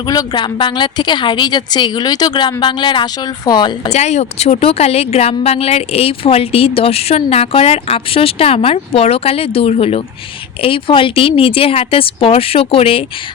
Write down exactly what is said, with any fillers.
গুলো গ্রাম বাংলার থেকে হারিয়ে যাচ্ছে, এগুলোই তো গ্রাম বাংলার আসল ফল। যাই হোক, ছোটকালে গ্রাম বাংলার এই ফলটি দর্শন না করার আফসোসটা আমার বড়কালে দূর হলো। এই ফলটি নিজের হাতে স্পর্শ করে